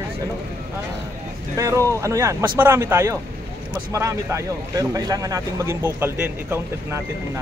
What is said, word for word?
Ano? Uh, pero ano yan, mas marami tayo. Mas marami tayo. Pero kailangan nating maging vocal din. I-counted natin ang